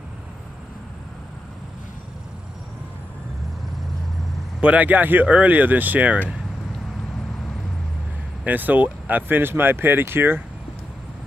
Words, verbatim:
But I got here earlier than Sharon. And so I finished my pedicure.